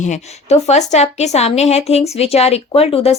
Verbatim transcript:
है। तो फर्स्ट आपके सामने है things which are equal to the